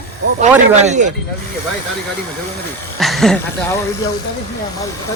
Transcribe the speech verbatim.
ઓરી ભાઈ ભાઈ તારી ગાડીમાં જરૂર નથી આ તો આવો વિડિયો ઉતારીશ ને મારી પતા